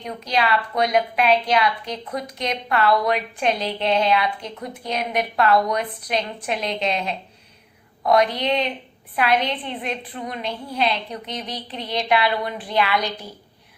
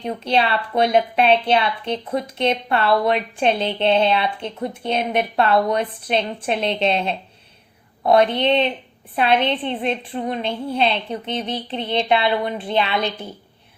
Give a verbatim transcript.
क्योंकि आपको लगता है कि आपके खुद के पावर चले गए हैं, आपके खुद के अंदर पावर स्ट्रेंथ चले गए हैं। और ये सारी चीज़ें ट्रू नहीं है, क्योंकि we create our own reality.